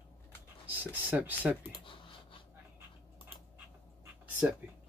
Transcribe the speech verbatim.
Seppi. Seppi.